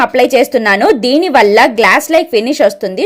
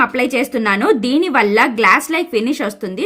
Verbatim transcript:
Apply చేస్తున్నాను. దీని వల్ల గ్లాస్ లైక్ ఫినిష్ వస్తుంది.